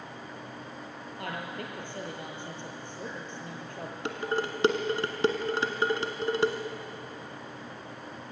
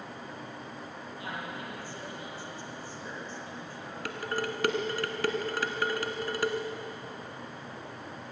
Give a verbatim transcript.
I don't think the silly nonsense of the circus never troubled me.